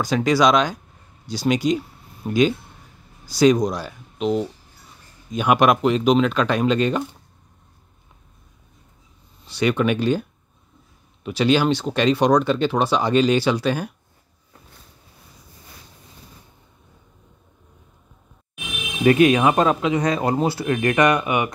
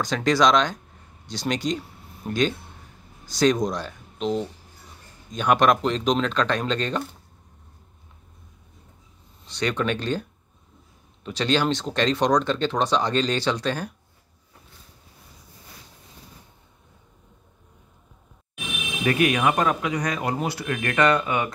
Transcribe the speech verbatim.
Percentage आ रहा है जिसमें कि ये सेव हो रहा है। तो यहाँ पर आपको एक दो मिनट का टाइम लगेगा सेव करने के लिए। तो चलिए हम इसको कैरी फॉरवर्ड करके थोड़ा सा आगे ले चलते हैं। देखिए यहाँ पर आपका जो है ऑलमोस्ट डेटा